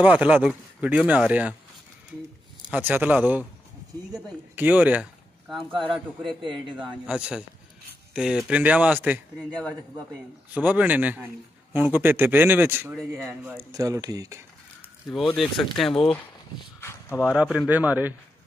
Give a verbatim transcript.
हाथ ला दो, वीडियो में आ रहे हैं। हाथ से हाथ ला दो। ठीक है भाई। की हो रहा काम कारा टुकड़े पेंट गांज। अच्छा जी। ते परिंदियां वास्ते परिंदियां वास्ते सुबह पेन सुबह पेने ने। हां जी। हुण को पेते पे ने विच थोड़े जे है। चलो ठीक है। वो देख सकते हैं वो आवारा परिंदे हमारे